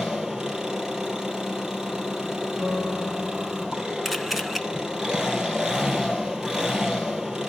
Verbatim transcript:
(no speech)